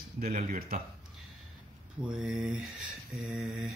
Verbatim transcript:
de la libertad? Pues... Eh...